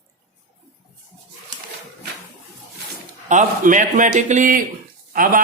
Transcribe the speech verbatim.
अब मैथमेटिकली अब